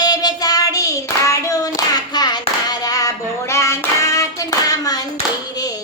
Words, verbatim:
બેસાડી લાડુ ના ખાનારા ભોળાનાથના મંદિરે